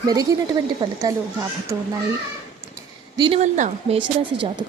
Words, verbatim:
మెరుగైనటువంటి ఫలితాలు రాబోతూ ఉన్నాయి. దీనివల్ల మేషరాశి జాతకులు